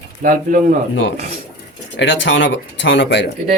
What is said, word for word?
লাল পিলং নর নর এটা ছাওনা ছাওনা পায়রা।